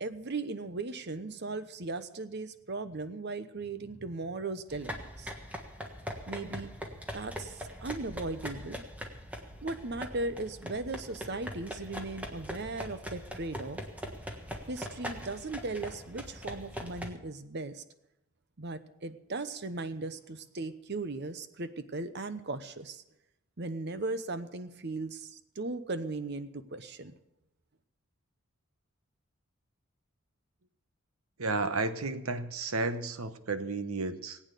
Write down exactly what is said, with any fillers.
Every innovation solves yesterday's problem while creating tomorrow's dilemmas. Maybe that's unavoidable. What matters is whether societies remain aware of that trade off. History doesn't tell us which form of money is best, but it does remind us to stay curious, critical, and cautious whenever something feels too convenient to question. Yeah, I think that sense of convenience